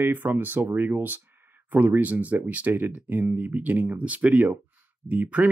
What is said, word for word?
from the Silver Eagles for the reasons that we stated in the beginning of this video. The premium